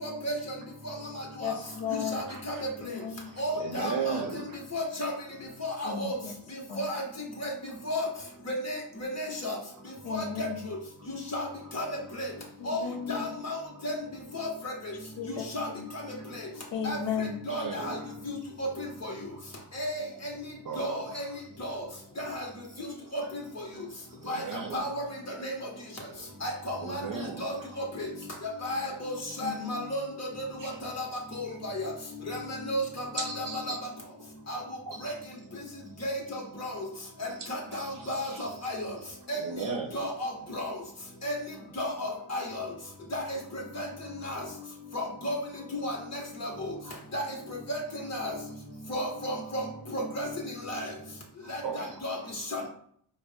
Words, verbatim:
Patient before Mama Dua, you shall become a plain. Oh, that mountain before Charity, before Awo, before Auntie Grace, before Renee, Renesha, before Gertrude, you shall become a plain. Oh, that mountain before Frederick, you shall become a plain. Every door that has refused to open for you, hey, any door, any door that has refused to open for you, by the power in the name of Jesus, I command this door to open. The Bible said, Malondo do Watalabakombaya, Remenos Kabanda Malabako. I will break in pieces gates of bronze and cut down bars of iron. Any door of bronze, any door of iron that is preventing us from going into our next level, that is preventing us from, from, from progressing in life, let that door be shut.